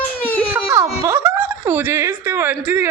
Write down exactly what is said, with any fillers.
అబ్బా పూజ చేస్తే మంచిది.